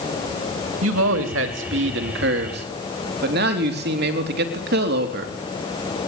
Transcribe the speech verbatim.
You've always had speed and curves, but now you seem able to get the pill over.